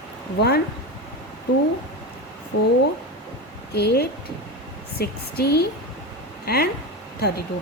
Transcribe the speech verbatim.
one, two, four, eight, sixteen and thirty-two.